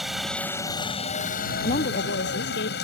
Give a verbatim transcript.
A number of voices gave